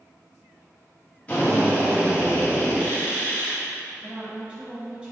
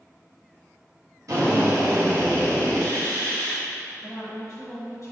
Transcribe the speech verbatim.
Era muito, muito